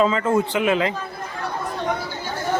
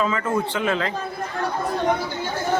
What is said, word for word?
Tomato उचललेला आहे.